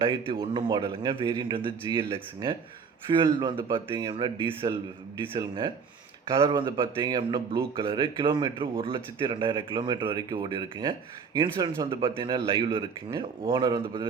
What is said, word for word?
டைட்டி ஒன்று மாடலுங்க. வேரியண்ட் வந்து ஜிஎல்எக்ஸுங்க. ஃபியூல் வந்து பார்த்தீங்க அப்படின்னா டீசல் டீசலுங்க. கலர் வந்து பார்த்தீங்க அப்படின்னா ப்ளூ கலரு. கிலோமீட்ரு ஒரு லட்சத்தி ரெண்டாயிரம் கிலோமீட்டர் வரைக்கும் ஓடி இருக்குங்க. இன்சூரன்ஸ் வந்து பார்த்தீங்கன்னா லைவில் இருக்குங்க. ஓனர் வந்து பார்த்தீங்கன்னா